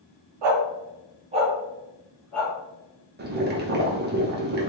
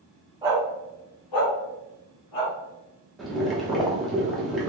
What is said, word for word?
(no speech)